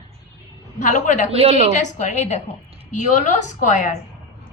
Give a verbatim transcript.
ভালো করে দেখো, এটা স্কয়ার, এই দেখো ইয়েলো স্কয়ার।